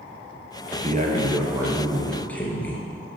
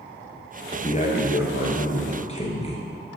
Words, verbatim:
The academic Kami.